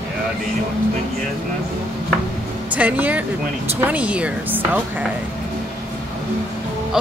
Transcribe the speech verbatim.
Yeah, I've been what, twenty years now. Ten years? Twenty. Twenty years. Okay.